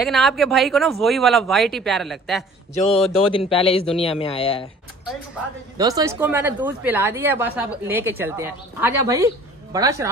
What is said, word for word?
लेकिन आपके भाई को ना वही वाला व्हाइट ही प्यारा लगता है जो दो दिन पहले इस दुनिया में आया है। दोस्तों इसको मैंने दूध पिला दिया, बस अब लेके चलते हैं। आजा भाई, बड़ा शराब